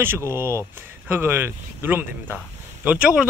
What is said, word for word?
이런 식으로 흙을 누르면 됩니다. 이쪽으로